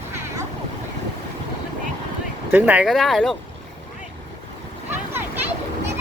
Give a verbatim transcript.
ถึงไหนก็ได้ลูก